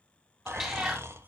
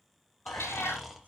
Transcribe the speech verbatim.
(no speech)